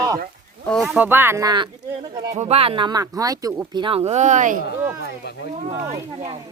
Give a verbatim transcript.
โอ้พอบ้านนะพอบ้านนะหมักห้อยจุพี่น้องเอ้ย